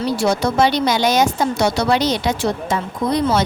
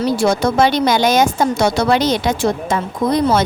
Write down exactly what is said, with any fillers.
আমি যতবারই মেলায় আসতাম ততবারই এটা চড়তাম, খুবই মজা।